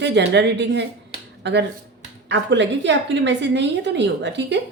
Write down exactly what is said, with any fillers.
तो ये general reading है। अगर आपको लगे कि आपके लिए मैसेज नहीं है तो नहीं होगा, ठीक है।